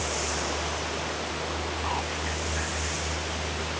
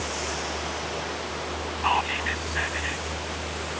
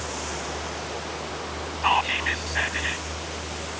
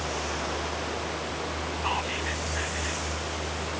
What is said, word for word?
Bobby is seven.